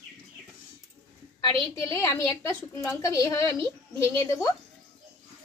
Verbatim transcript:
আর এই তেলে আমি একটা শুকনো লঙ্কা এইভাবে আমি ভেঙে দেবো।